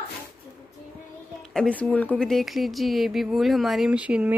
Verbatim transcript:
अब इस वूल को भी देख लीजिए, ये भी वूल हमारी मशीन में